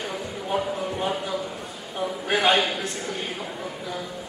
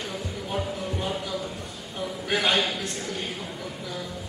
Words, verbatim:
what, uh, what uh, uh, where I basically uh, uh,